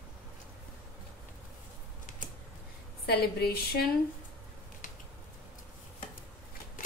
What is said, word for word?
celebration,